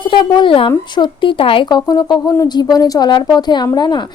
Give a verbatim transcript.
যেটা বললাম সত্যি তাই, কখনো কখনো জীবনে চলার পথে আমরা না